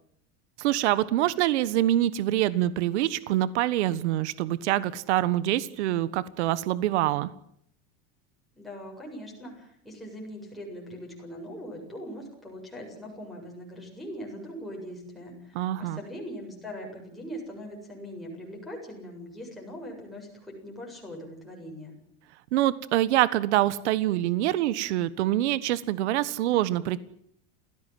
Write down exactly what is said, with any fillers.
Слушай, а вот можно ли заменить вредную привычку на полезную, чтобы тяга к старому действию как-то ослабевала? Да, конечно. Если заменить вредную привычку на новую, то мозг получает знакомое вознаграждение за другое действие. А Ага. со временем старое поведение становится менее привлекательным, если новое приносит хоть небольшое удовлетворение. Ну вот э, я, когда устаю или нервничаю, то мне, честно говоря, сложно